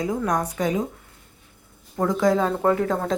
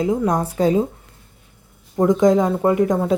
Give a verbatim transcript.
నాసుకాయలు, పొడికాయలు, an quality tomato